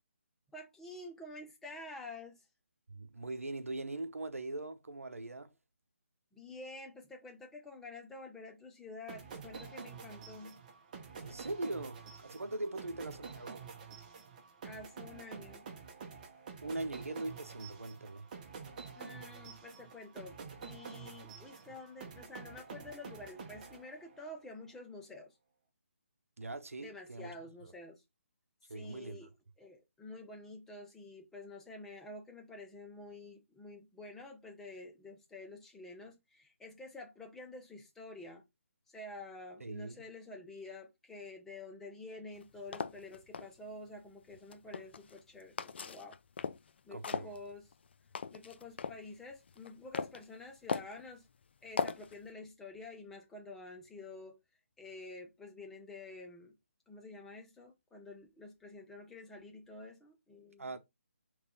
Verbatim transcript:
Joaquín, ¿cómo estás? Muy bien, ¿y tú, Janine? ¿Cómo te ha ido? ¿Cómo va la vida? Bien, pues te cuento que con ganas de volver a tu ciudad, te cuento que me encantó ¿En serio? ¿Hace cuánto tiempo estuviste acá en Santiago? hace un año. Un año, ¿y qué estuviste haciendo? Cuéntame. Mm, pues te cuento, y uy, es que dónde, o sea, no me acuerdo de los lugares. Pues primero que todo fui a muchos museos, Ya, sí, tiene mucho demasiados sentido. museos. Sí, muy lindo. Sí, eh, muy bonitos y pues no sé, me, algo que me parece muy, muy bueno pues de, de ustedes los chilenos es que se apropian de su historia. O sea, no se Sí. les olvida que de dónde vienen, todos los problemas que pasó, o sea, como que eso me parece súper chévere, como que wow, muy Concuerdo. pocos, muy pocos países, muy pocas personas, ciudadanos, eh, se apropian de la historia y más cuando han sido, eh, pues vienen de, ¿cómo se llama esto? Cuando los presidentes no quieren salir y todo eso. eh, Ah,